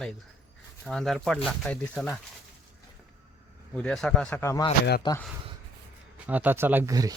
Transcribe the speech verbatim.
अंधार पडला काय दिसना. उद्या सकाळ सकाळ मारायला आता आता चला घरी.